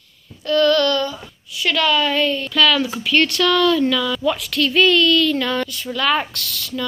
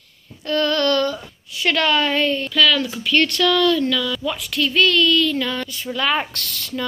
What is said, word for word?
Uh, should I play on the computer? No. Watch T V? No. Just relax? No.